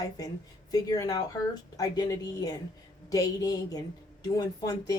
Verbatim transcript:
life and figuring out her identity and dating and doing fun things.